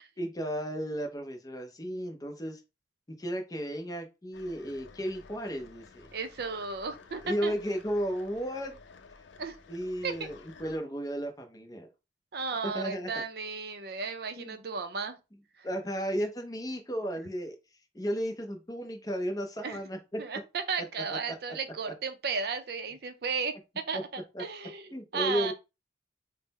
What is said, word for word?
Y cabal, la profesora, sí, entonces quisiera que venga aquí eh, Kevin Juárez, dice. Eso. Y yo me quedé como, ¿what? Y, y fue el orgullo de la familia. Ay, tan lindo. Ya me imagino tu mamá. Ajá, y este es mi hijo, así. Y yo le hice su túnica de una sábana. Cabal, entonces le corté un pedazo y ahí se fue. Ah.